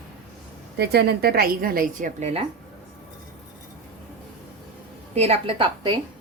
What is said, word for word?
त्याच्यानंतर राई घालायची आपल्याला. तेल आपलं तापतंय.